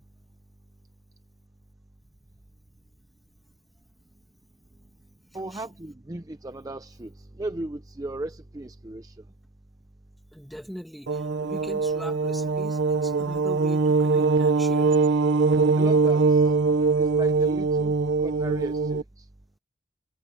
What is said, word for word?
I will have to give it another shoot. Maybe with your recipe inspiration. Definitely, we can swap recipes. It's another way to connect and share. I love that. It's like a little culinary exchange.